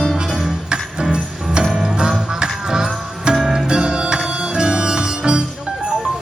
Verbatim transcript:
(no speech)